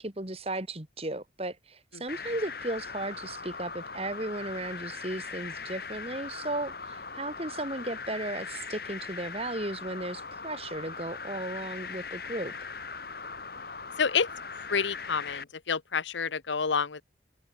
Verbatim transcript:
people decide to do. But Mm. sometimes it feels hard to speak up if everyone around you sees things differently. So, how can someone get better at sticking to their values when there's pressure to go all along with the group? So it's pretty common to feel pressure to go along with